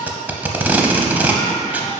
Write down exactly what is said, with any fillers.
(no speech)